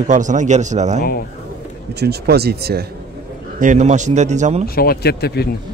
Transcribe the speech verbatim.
Yukarısına gelişler ha. Tamam. Üçüncü pozitsiya. Nerede maşında diyeceğim bunu? Şovat katta birini.